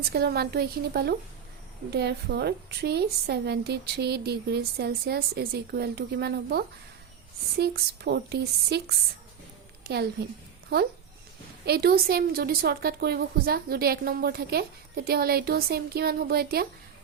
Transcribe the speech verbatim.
স্কেলৰ মানটো এইখিনি পালো therefore three seventy-three degrees Celsius is equal to কিমান হ'ব six forty-six Kelvin হল এইটো সেম যদি শর্টকাট কৰিব খুজা যদি এক নম্বৰ থাকে তেতিয়া হলে এইটো সেম কিমান হ'ব এতিয়া